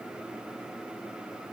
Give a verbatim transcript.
(no speech)